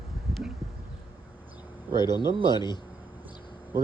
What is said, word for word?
Right on the money.